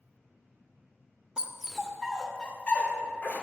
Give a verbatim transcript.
(no speech)